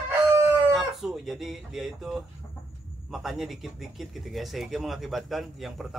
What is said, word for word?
nafsu, jadi dia itu makannya dikit-dikit gitu guys, sehingga mengakibatkan yang pertama